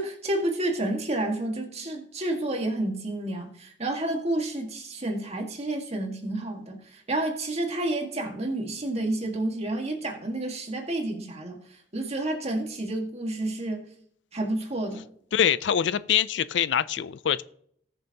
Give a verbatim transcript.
这部剧整体来说就制制作也很精良，然后它的故事选材其实也选的挺好的，然后其实它也讲了女性的一些东西，然后也讲了那个时代背景啥的，我就觉得它整体这个故事是还不错的。对他，我觉得他编剧可以拿九或者